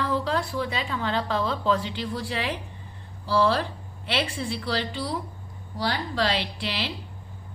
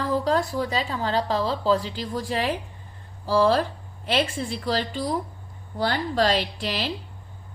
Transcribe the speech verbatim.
होगा so that हमारा power positive हो जाए, और x is equal to one by ten